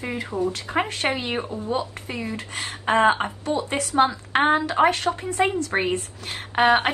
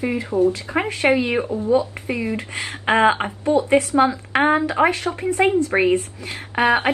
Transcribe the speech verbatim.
food haul to kind of show you what food uh, I've bought this month, and I shop in Sainsbury's. Uh, I